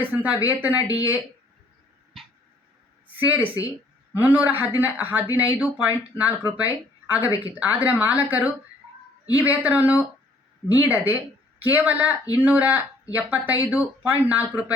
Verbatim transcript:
ವೇತನ D A ಸೇರಿಸಿ ಮುನ್ನೂರ ಹದಿನ ಹದಿನೈದು ಪಾಯಿಂಟ್ ನಾಲ್ಕು ರೂಪಾಯಿ ಆಗಬೇಕಿತ್ತು. ಆದರೆ ಮಾಲಕರು ಈ ವೇತನವನ್ನು ನೀಡದೆ ಕೇವಲ ಇನ್ನೂರ ಎಪ್ಪತ್ತೈದು ಪಾಯಿಂಟ್ ನಾಲ್ಕು ರೂಪಾಯಿ